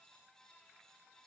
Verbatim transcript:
(no speech)